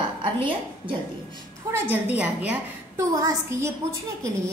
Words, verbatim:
earlier जल्दी, थोड़ा जल्दी आ गया टू आस्क ये पूछने के लिए